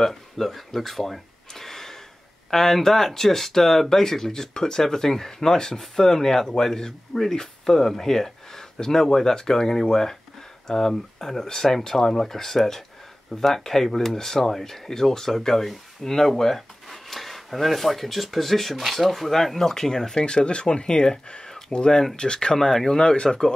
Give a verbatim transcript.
But look, looks fine. And that just uh, basically just puts everything nice and firmly out of the way. This is really firm here. There's no way that's going anywhere. Um, and at the same time, like I said, that cable in the side is also going nowhere. And then if I can just position myself without knocking anything, so this one here will then just come out. And you'll notice I've got